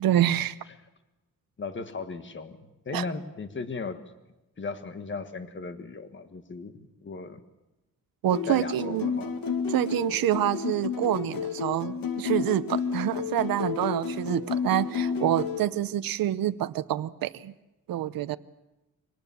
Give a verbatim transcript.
对，然后就超级凶。哎，那你最近有比较什么印象深刻的旅游吗？就是我我最近最近去的话是过年的时候去日本，虽然很多人都去日本，但我这次是去日本的东北，所以我觉得